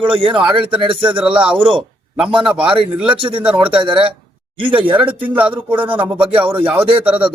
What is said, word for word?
ಏನು ಆಡಳಿತ ನಡೆಸ್ತಾ ಇದಾರಲ್ಲ ಅವರು ನಮ್ಮನ್ನ ಭಾರಿ ನಿರ್ಲಕ್ಷ್ಯದಿಂದ ನೋಡ್ತಾ ಇದ್ದಾರೆ. ಈಗ ಎರಡು ತಿಂಗಳಾದ್ರೂ ಕೂಡ ನಮ್ಮ ಬಗ್ಗೆ ಅವರು ಯಾವುದೇ ತರದ